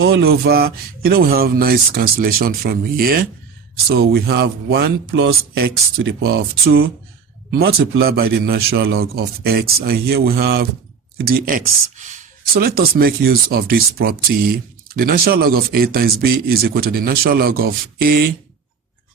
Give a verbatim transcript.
all over. You know, we have nice cancellation from here. So we have one plus x to the power of two multiplied by the natural log of x, and here we have the x. So let us make use of this property. The natural log of a times b is equal to the natural log of a